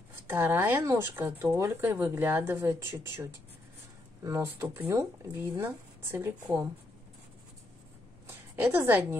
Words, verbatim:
Вторая ножка только выглядывает чуть-чуть, но ступню видно целиком. Это задняя.